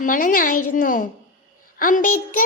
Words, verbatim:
ബ്രാഹ്മണനായിരുന്നു. Ambedkar